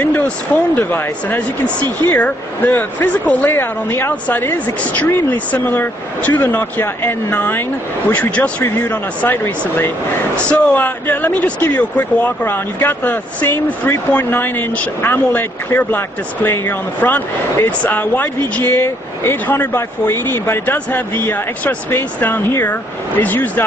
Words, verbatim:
Windows Phone device, and as you can see here, the physical layout on the outside is extremely similar to the Nokia N nine, which we just reviewed on our site recently. So uh, let me just give you a quick walk around. You've got the same three point nine inch AMOLED clear black display here on the front. It's uh, wide V G A, eight hundred by four eighty, but it does have the uh, extra space down here is used